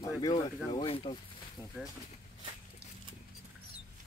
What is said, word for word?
Me voy entonces.